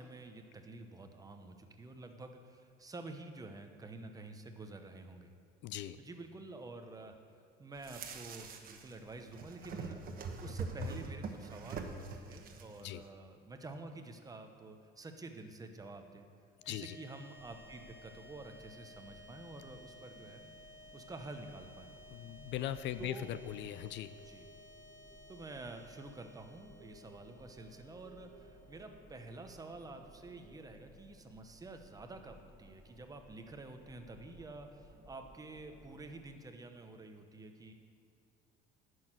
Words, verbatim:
में ये तकलीफ़ बहुत आम हो चुकी है और लगभग सब ही जो हैं कहीं न कहीं से गुज़र रहे होंगे। जी। जी बिल्कुल और अ, मैं आपको बिल्कुल एडवाइस दूँगा लेकिन उससे पहले मेरे कुछ सवाल हैं और जी। अ, मैं चाहूँगा कि जिसका आप सच्चे दिल से जवाब दें, जी, जिससे जी। कि हम आपकी दिक्कतों को और अच्छे से समझ पाएँ और उस पर जो है उसका हल निकाल पाएँ। बिना फे तो बेफ़िक्र बोलिए। हाँ जी। जी, तो मैं शुरू करता हूँ ये सवालों का सिलसिला और मेरा पहला सवाल आपसे ये रहेगा कि ये समस्या ज़्यादा कब होती है कि जब आप लिख रहे होते हैं तभी या आपके पूरे ही दिनचर्या में हो रही होती है कि